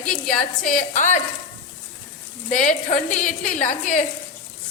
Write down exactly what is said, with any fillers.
ગયા છે આજ ને ઠંડી એટલી લાગે